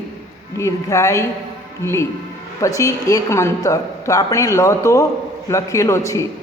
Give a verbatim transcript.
દીર્ઘાઈ લી. પછી એક મંતર, તો આપણે લ તો લખેલો છે,